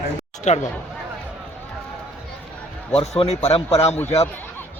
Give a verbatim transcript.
વર્ષોની પરંપરા મુજબ